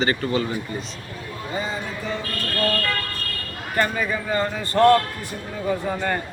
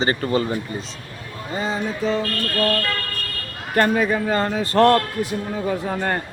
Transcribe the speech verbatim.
একটু বলবেন প্লিজ। হ্যাঁ আমি তো মনে কর ক্যামেরা ক্যামেরা মানে সব কিছু মনে করছে মানে